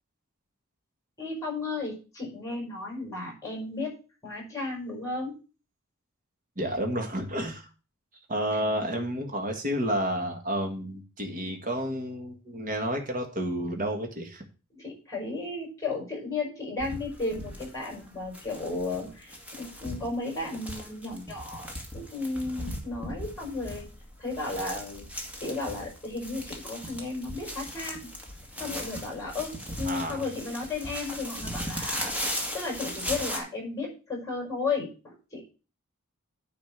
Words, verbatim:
Ê Phong ơi, chị nghe nói là em biết hóa trang đúng không? Dạ đúng rồi. Ờ, em muốn hỏi xíu là ờm, chị có nghe nói cái đó từ đâu á chị? Chị thấy kiểu tự nhiên chị đang đi tìm một cái bạn mà kiểu ừ, có mấy bạn nhỏ nhỏ ừ, nói xong rồi thấy bảo là chị bảo là hình như chị có thằng em nó biết hóa trang, xong mọi người bảo là ơ ừ, xong rồi À, chị mới nói tên em thì mọi người bảo là tức là chị chỉ biết là em biết sơ sơ thôi chị.